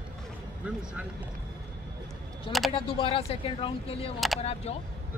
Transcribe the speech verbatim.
चलो बेटा दोबारा सेकेंड राउंड के लिए वहाँ पर आप जाओ।